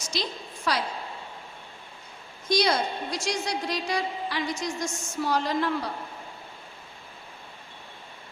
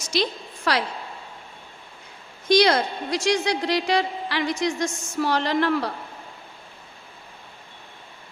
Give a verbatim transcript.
sixty-five. Here, which is the greater and which is the smaller number?